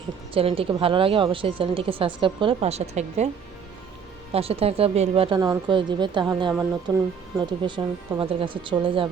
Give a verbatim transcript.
চ্যানেলটিকে ভালো লাগে অবশ্যই চ্যানেলটিকে সাবস্ক্রাইব করে পাশে থাকবে, পাশে থাকা বেল বাটন অন করে দিবে, তাহলে আমার নতুন নোটিফিকেশন তোমাদের কাছে চলে যাবে।